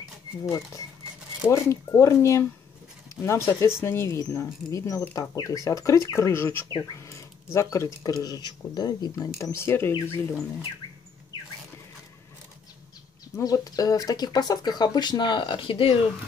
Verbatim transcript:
Вот. Корни, корни нам, соответственно, не видно. Видно вот так вот. Если открыть крышечку, закрыть крышечку, да, видно, они там серые или зеленые. Ну вот э, в таких посадках обычно орхидею